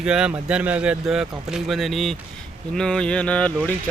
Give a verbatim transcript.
ಈಗ ಮಧ್ಯಾಹ್ನ ಮ್ಯಾಗ ಎದ್ದು ಕಂಪನಿಗೆ ಬಂದೇನಿ. ಇನ್ನೂ ಏನು ಲೋಡಿಂಗ್